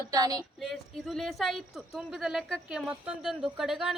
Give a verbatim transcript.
ಇದು ಲೇಸಾಯಿತ್ತು ತುಂಬಿದ ಲೆಕ್ಕಕ್ಕೆ ಮತ್ತೊಂದೆಂದು ಕಡೆಗಾಣಿ